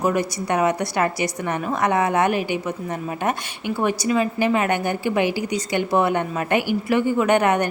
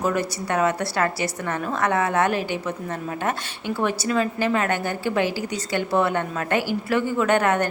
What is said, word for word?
కూడా వచ్చిన తర్వాత స్టార్ట్ చేస్తున్నాను. అలా అలా లేట్ అయిపోతుంది అనమాట. ఇంకా వచ్చిన వెంటనే మేడం గారికి బయటికి తీసుకెళ్ళిపోవాలన్నమాట. ఇంట్లోకి కూడా రాదండి.